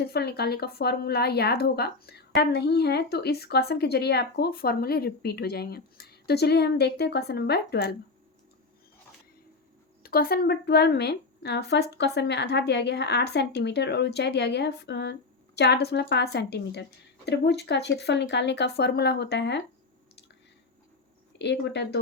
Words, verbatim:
क्षेत्रफल निकालने का फॉर्मूला याद होगा, याद नहीं है तो इस क्वेश्चन के जरिए आपको फॉर्मूले रिपीट हो जाएंगे। तो चलिए हम देखते हैं क्वेश्चन नंबर ट्वेल्व। तो क्वेश्चन नंबर ट्वेल्व में फर्स्ट क्वेश्चन में आधार दिया गया है आठ सेंटीमीटर और ऊंचाई दिया गया है चार दशमलव पाँच सेंटीमीटर। त्रिभुज का क्षेत्रफल निकालने का फॉर्मूला होता है एक बटा दो